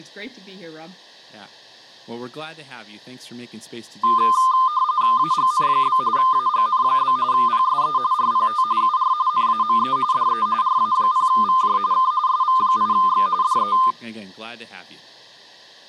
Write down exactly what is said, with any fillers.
It's great to be here, Rob. Yeah. Well, we're glad to have you. Thanks for making space to do this. Um, we should say, for the record, that Lila, Melody, and I all work for InterVarsity, and we know each other in that context. It's been a joy to, to journey together. So, again, glad to have you.